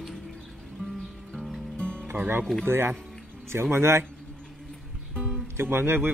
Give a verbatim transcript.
Có rau củ tươi ăn. Sướng mọi người. Chúc mọi người vui vẻ.